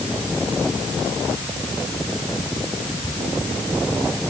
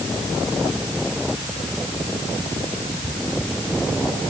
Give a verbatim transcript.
(no speech)